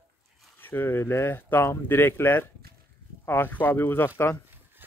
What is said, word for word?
Şöyle dam, direkler. Akif abi uzaktan